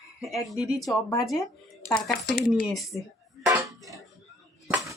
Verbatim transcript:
এক দিদি চপ ভাজে, তার কাছ থেকে নিয়ে এসছে।